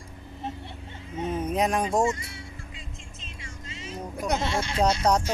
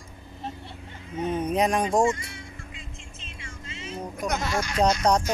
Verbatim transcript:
Hmm, yan ang boat. Motor boat yata to.